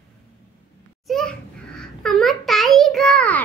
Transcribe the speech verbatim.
আমার টাইগার।